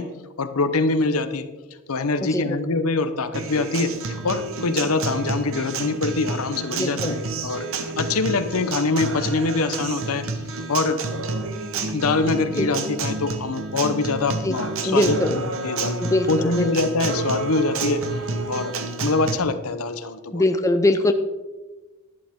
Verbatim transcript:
और प्रोटीन भी मिल जाती है। तो एनर्जी की जी, एनर्जी हो बिल्कुल। गई और ताकत भी आती है और कोई ज़्यादा ताम-झाम की ज़रूरत भी नहीं पड़ती, आराम से बन जाता है और अच्छे भी लगते हैं खाने में, पचने में भी आसान होता है और दाल में अगर घी डाल के खाएँ तो हम और भी ज़्यादा जी, अ, स्वादिष्ट बिल्कुल। लगती है दाल। बिल्कुल, पोषण भी बिल्कुल। रहता है, स्वाद भी हो जाती है और मतलब अच्छा लगता है दाल-चावल तो बहुत। बिल्कुल, बिल्कुल।